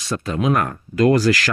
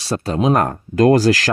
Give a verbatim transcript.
săptămâna douăzeci și